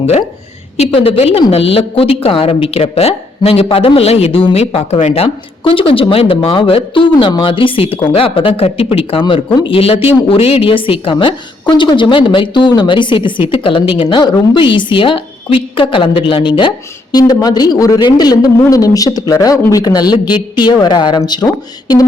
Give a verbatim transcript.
இப்போ இந்த வெல்லம் நல்லா கொதிக்க ஆரம்பிக்கிறப்ப நாங்கள் பதமெல்லாம் எதுவுமே பார்க்க வேண்டாம். கொஞ்சம் கொஞ்சமாக இந்த மாவை தூவுன மாதிரி சேர்த்துக்கோங்க. அப்போ தான் கட்டி பிடிக்காமல் இருக்கும். எல்லாத்தையும் ஒரே அடியாக சேர்க்காம கொஞ்சம் கொஞ்சமாக இந்த மாதிரி தூவுன மாதிரி சேர்த்து சேர்த்து கலந்தீங்கன்னா ரொம்ப ஈஸியாக குவிக்காக கலந்துடலாம். நீங்கள் இந்த மாதிரி ஒரு ரெண்டுலேருந்து மூணு நிமிஷத்துக்குள்ளார உங்களுக்கு நல்ல கெட்டியாக வர ஆரம்பிச்சிடும். இந்த